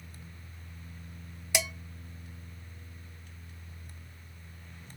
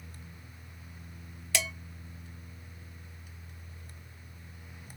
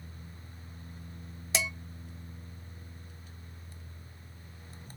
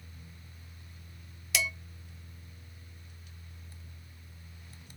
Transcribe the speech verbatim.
(no speech)